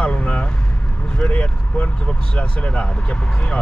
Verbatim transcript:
Falo, né? Vamos ver aí quando que eu vou precisar acelerar. Daqui a pouquinho, ó.